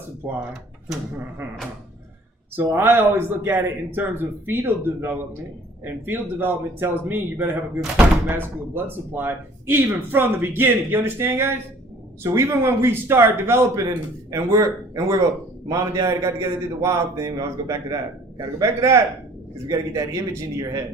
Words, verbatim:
supply. So I always look at it in terms of fetal development, and fetal development tells me you better have a good cardiovascular blood supply even from the beginning. You understand, guys? So even when we start developing and, and we're and we're mom and dad got together, did the wild thing. We always go back to that. Got to go back to that because we got to get that image into your head.